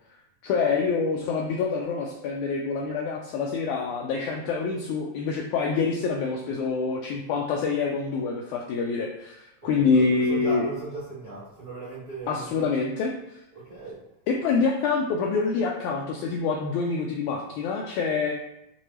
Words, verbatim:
Cioè, io sono abituato a Roma a spendere con la mia ragazza la sera dai cento euro in su, invece qua ieri sera abbiamo speso cinquantasei euro in due, per farti capire. Me lo so già, me lo Quindi, so già segnato, sembra veramente figo. assolutamente. Ok. E poi lì accanto, proprio lì accanto, stai tipo a due minuti di macchina, c'è